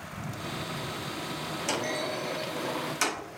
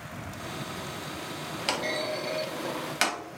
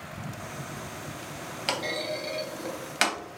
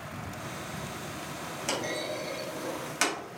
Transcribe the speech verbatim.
(no speech)